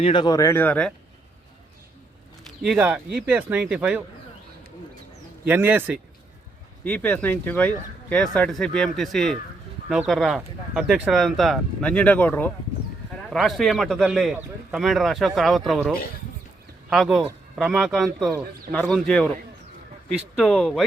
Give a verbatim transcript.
ನೀಡೋರು ಹೇಳಿದ್ದಾರೆ. ಈಗ E P S ninety five N A C E P S ninety five K S R T C B M T C ನೌಕರರ ಅಧ್ಯಕ್ಷರಾದಂಥ ನಂಜನಗೌಡರು, ರಾಷ್ಟ್ರೀಯ ಮಟ್ಟದಲ್ಲಿ commander Ashok ರಾವತ್ರವರು ಹಾಗೂ ರಮಾಕಾಂತ್ ನರಗುಂಜಿಯವರು ಇಷ್ಟು